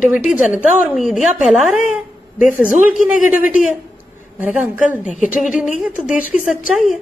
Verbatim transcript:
Negativity जनता और media फैला रहे हैं, बेफिजूल की नेगेटिविटी है। मैंने कहा अंकल नेगेटिविटी नहीं है तो देश की सच्चाई है।